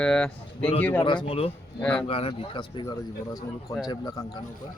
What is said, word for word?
thank you আপোনাক মোলো গানে বিকাশ পেগাৰ Jibraj মোলো concept বিলাক কাংকানৰ পৰা